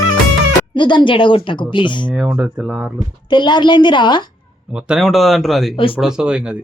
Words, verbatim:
నువ్వు దాన్ని జడగొట్టకు ప్లీజ్. ఏముంటది తెల్లారులు తెల్లారులైందిరా మొత్తనే ఉంటది అంటారు. అది ఎప్పుడు వస్తుందో ఇంకా అది